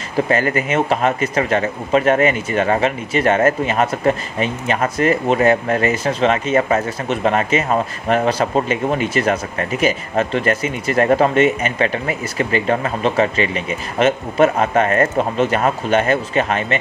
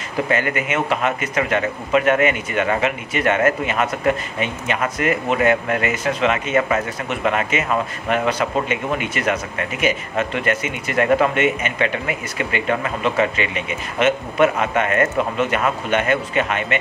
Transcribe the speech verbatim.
तो पहले देखें वो कहाँ किस तरफ जा रहा है, ऊपर जा रहा है या नीचे जा रहा है। अगर नीचे जा रहा है तो यहाँ तक यहाँ से वो रेजिस्टेंस बना के या प्राइस एक्शन कुछ बना के हम सपोर्ट लेके वो नीचे जा सकता है, ठीक है। तो जैसे ही नीचे जाएगा तो हम लोग एन पैटर्न में इसके ब्रेकडाउन में हम लोग का ट्रेड लेंगे। अगर ऊपर आता है तो हम लोग जहाँ खुला है उसके हाई में